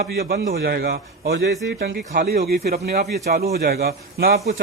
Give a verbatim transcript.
आप ये बंद हो जाएगा और जैसे ही टंकी खाली होगी फिर अपने आप ये चालू हो जाएगा। ना आपको